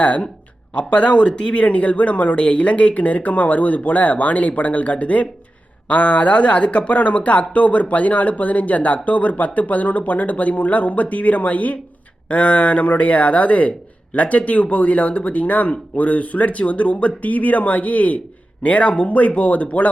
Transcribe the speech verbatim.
அப்போ தான் ஒரு தீவிர நிகழ்வு நம்மளுடைய இலங்கைக்கு நெருக்கமாக வருவது போல் வானிலை படங்கள் காட்டுது. அதாவது அதுக்கப்புறம் நமக்கு அக்டோபர் பதினாலு பதினஞ்சு அந்த அக்டோபர் பத்து பதினொன்று பன்னெண்டு பதிமூணுலாம் ரொம்ப தீவிரமாகி நம்மளுடைய அதாவது லட்சத்தீவு பகுதியில் வந்து பார்த்திங்கன்னா ஒரு சுழற்சி வந்து ரொம்ப தீவிரமாகி நேராக மும்பை போவது போல்